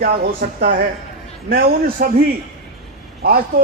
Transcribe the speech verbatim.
क्या हो सकता है। मैं उन सभी आज तो